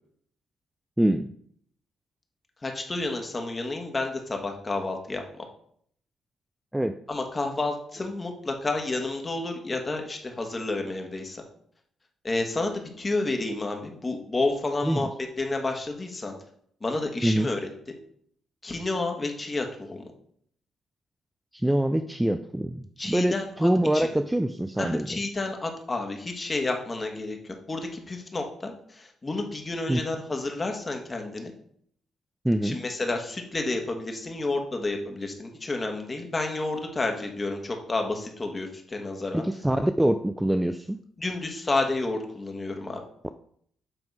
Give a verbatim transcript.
Hmm. Kaçta uyanırsam uyanayım ben de sabah kahvaltı yapmam. Evet. Ama kahvaltım mutlaka yanımda olur ya da işte hazırlarım evdeysem. Ee, sana da bir tüyo vereyim abi. Bu bol falan Hmm. muhabbetlerine başladıysan bana da Hı eşim hı. öğretti. Kinoa ve chia tohumu. Kinoa ve chia tohumu. Böyle Çiğden at tohum olarak içine. atıyor musun Haha, sadece? çiğden at abi. Hiç şey yapmana gerek yok. Buradaki püf nokta bunu bir gün Hı önceden hazırlarsan kendini. hı. Hı. Şimdi mesela sütle de yapabilirsin, yoğurtla da yapabilirsin. Hiç önemli değil. Ben yoğurdu tercih ediyorum. Çok daha basit oluyor süte nazaran. Peki sade yoğurt mu kullanıyorsun? Dümdüz sade yoğurt kullanıyorum abi.